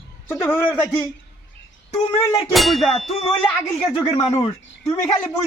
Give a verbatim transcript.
চোদ্দ ফেব্রুয়ারি থাকি তুমি হলে কি বুঝবা তুমি হলে আগেকার যুগের মানুষ তুমি খালি